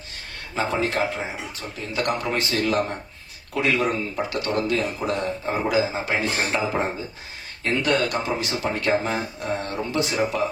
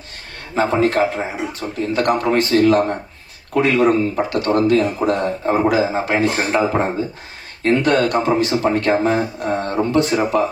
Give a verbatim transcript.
நான் பண்ணி காட்டுறேன் அப்படின்னு சொல்லிட்டு எந்த காம்ப்ரமைஸும் இல்லாம கூடியல்வரும் படத்தை தொடர்ந்து எனக்கு கூட அவர் கூட நான் பயணிக்கிற ரெண்டாவது படம் அது. எந்த காம்ப்ரமைஸும் பண்ணிக்காம ரொம்ப சிறப்பா